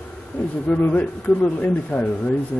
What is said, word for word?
There's a good little, good little indicator, these.